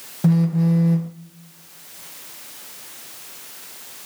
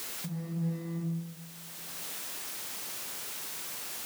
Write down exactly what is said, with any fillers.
(no speech)